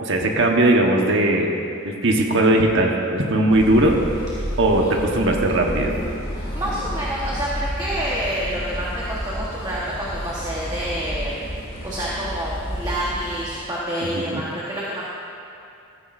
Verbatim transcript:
O sea, ese cambio, digamos, de el físico a lo digital, ¿fue muy duro o te acostumbraste rápido? Más o menos, o sea, creo que lo que más me costó acostumbrarme cuando pasé de usar como lápiz, papel y demás, creo que lo que más